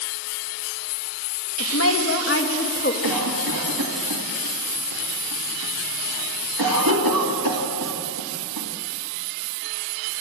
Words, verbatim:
Gemeinsam ein Druck.